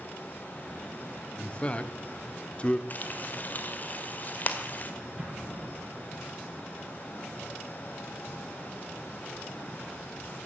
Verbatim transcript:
In fact, to